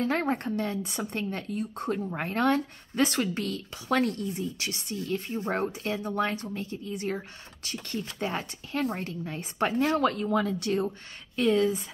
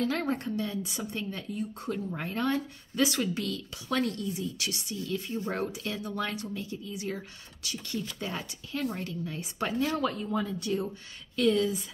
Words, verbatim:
And I recommend something that you couldn't write on. This would be plenty easy to see if you wrote, and the lines will make it easier to keep that handwriting nice. But now what you want to do is